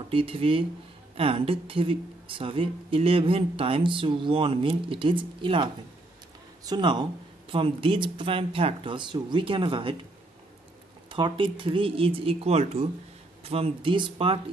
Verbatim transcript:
forty-three and three sorry eleven times one mean it is eleven. So now from these prime factors we can write thirty-three is equal to, from this part